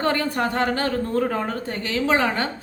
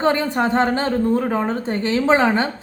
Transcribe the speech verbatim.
നമുക്കറിയാം സാധാരണ ഒരു നൂറ് ഡോളർ തികയുമ്പോഴാണ്